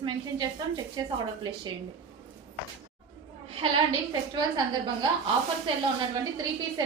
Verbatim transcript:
Mention చేస్తాం, check చేసి order place చేయండి. హలో అండి, ఫెస్టివల్ సందర్భంగా ఆఫర్ సేల్లో ఉన్నటువంటి త్రీ పీస్